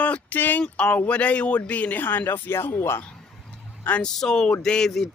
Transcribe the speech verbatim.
thing or whether he would be in the hand of Yahuwah. And so David